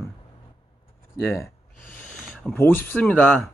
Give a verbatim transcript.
예, 보고 싶습니다.